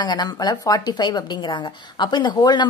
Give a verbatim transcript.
நம்ம forty five அப்படிங்கிறாங்க. அப்போ இந்த ஹோல் நம்பர்